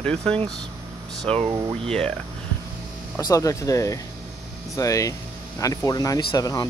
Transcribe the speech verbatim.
do things. So yeah, our subject today is a ninety-four to ninety-seven Honda